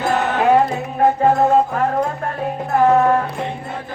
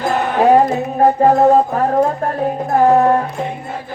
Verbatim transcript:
ಲಿಂಗ ಚಲುವ ಪರ್ವತ ಲಿಂಗ